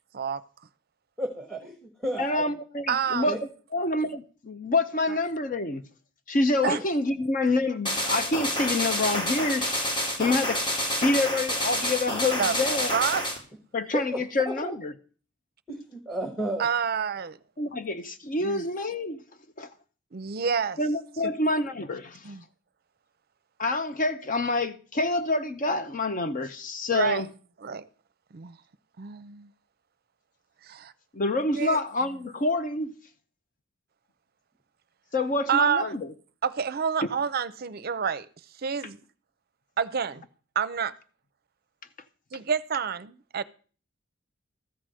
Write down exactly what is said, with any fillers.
Fuck. And I'm like, um, what, what, what's my number then? She said, well, I can't give you my number. I can't say your number on here. I'm going to have to be there all together and hold that. They're trying to get your number. Uh, I'm like, excuse me? Yes. What's my number? I don't care. I'm like, Caleb's already got my number. So. Right. Right. The room's not on recording. So what's my um, number? Okay, hold on, hold on, C B. You're right. She's, again, I'm not, she gets on at